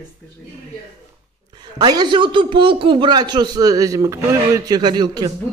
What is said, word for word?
А если вот ту полку убрать, что с этими, кто его эти горилки?